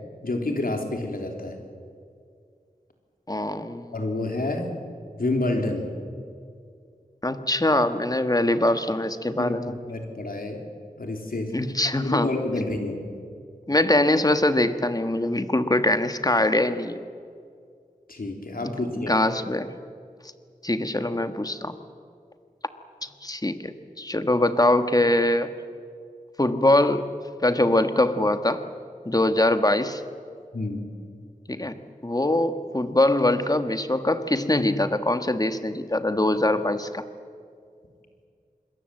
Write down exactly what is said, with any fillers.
जो कि ग्रास पे खेला जाता है, हाँ। और वो है विंबलडन। अच्छा, मैंने पहली बार सुना इसके बारे में। मैंने पढ़ा है, पर इससे अच्छा, फुटबॉल को बढ़ रही है। मैं टेनिस वैसे देखता नहीं, मुझे बिल्कुल कोई टेनिस का आइडिया ही नहीं है। ठीक है, आप पूछिए। घास पे, ठीक है चलो मैं पूछता हूँ। ठीक है, चलो बताओ कि फुटबॉल का जो वर्ल्ड कप हुआ था दो हज़ार बाईस, हम्म, ठीक है, वो फुटबॉल वर्ल्ड कप विश्व कप किसने जीता था, कौन से देश ने जीता था दो हज़ार बाईस का?